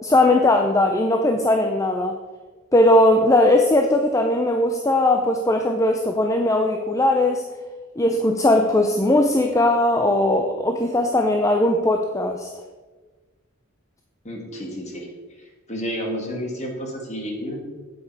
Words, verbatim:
solamente a andar y no pensar en nada. Pero la, es cierto que también me gusta, pues por ejemplo esto, ponerme auriculares y escuchar pues música o, o quizás también algún podcast. Mm, sí, sí, sí. Pues yo, digamos, en mis tiempos así